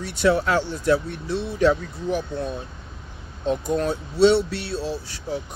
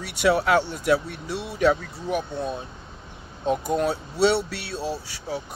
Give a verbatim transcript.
retail outlets that we knew, that we grew up on, are going, will be, or, or